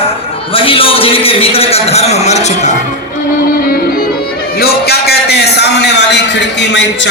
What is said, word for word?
वही लोग जिनके भीतर का धर्म मर चुका। लोग क्या कहते हैं, सामने वाली खिड़की में